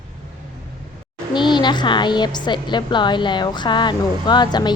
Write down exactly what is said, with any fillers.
นี่นะคะเย็บเสร็จเรียบร้อยแล้วค่ะหนูก็จะมา